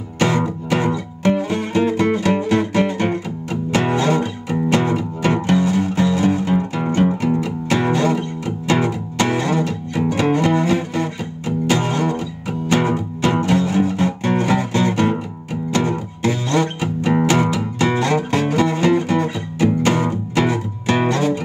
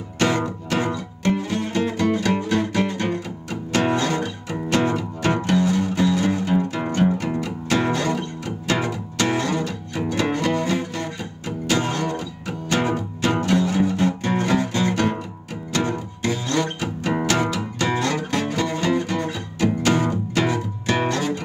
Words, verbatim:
(no speech)